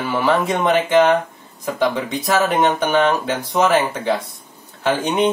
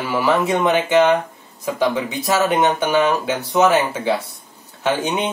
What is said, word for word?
memanggil mereka serta berbicara dengan tenang dan suara yang tegas. Hal ini